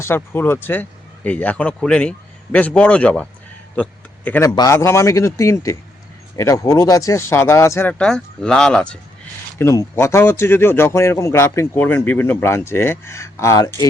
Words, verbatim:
ফুল হচ্ছে এই যে এখনও খুলেনি, বেশ বড় জবা। তো এখানে বাঁধলাম আমি কিন্তু তিনটে, এটা হলুদ আছে, সাদা আছে আর একটা লাল আছে। কিন্তু কথা হচ্ছে যদি যখন এরকম গ্রাফটিং করবেন বিভিন্ন ব্রাঞ্চে আর এই